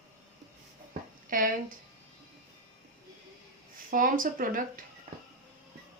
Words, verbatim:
and forms a product